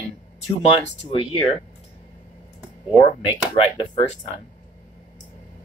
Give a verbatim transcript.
in two months to a year, or make it right the first time.